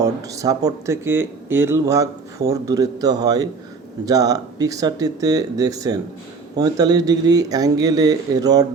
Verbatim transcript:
Support থেকে এল ভাগ four দূরত্ব হয়, যা পিকচারটিতে দেখছেন। পঁয়তাল্লিশ ডিগ্রি অ্যাঙ্গেলে রড